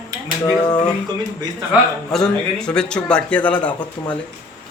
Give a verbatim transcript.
अजून शुभेच्छुक बाकी आहे, त्याला दाखवत तुम्हाला.